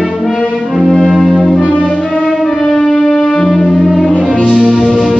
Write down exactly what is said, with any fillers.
(no speech)